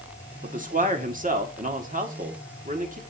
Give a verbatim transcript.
But the squire himself and all his household were in the kitchen.